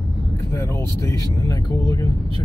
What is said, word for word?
Look at that old station. Isn't that cool looking? Check